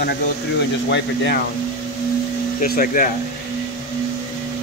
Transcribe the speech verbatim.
I'm gonna go through and just wipe it down, just like that.